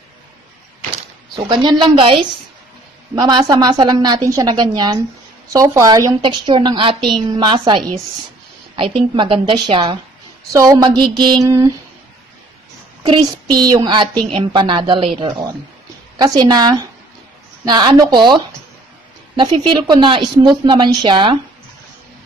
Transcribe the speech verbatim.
So, ganyan lang guys. Mamasa-masa lang natin siya na ganyan. So far, yung texture ng ating masa is, I think maganda siya. So, magiging crispy yung ating empanada later on. Kasi na, na ano ko, nafe-feel ko na smooth naman siya.